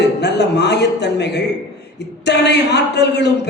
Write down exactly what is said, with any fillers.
நல்ல மாயத்தன்மைகள், இத்தனை ஆற்றல்களும்